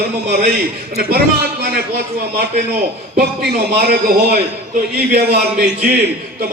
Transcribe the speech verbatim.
ધર્મમાં રહી અને પરમાત્માને પહોંચવા માટેનો ભક્તિનો માર્ગ હોય તો ઈ વ્યવહારની જીવ